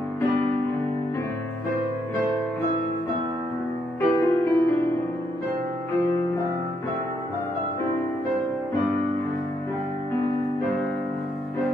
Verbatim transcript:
(no speech)